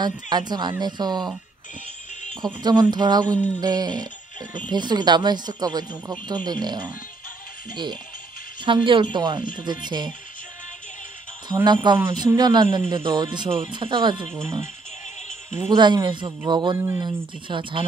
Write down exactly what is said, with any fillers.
아직 안 해서 걱정은 덜 하고 있는데 뱃속에 남아있을까봐 좀 걱정되네요. 이게 삼 개월 동안 도대체 장난감은 숨겨놨는데도 어디서 찾아가지고는 물고 다니면서 먹었는지 제가 자는